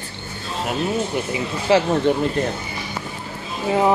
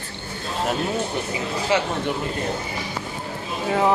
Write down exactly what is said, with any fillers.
Nanu, questo in passato un giorno intero. No.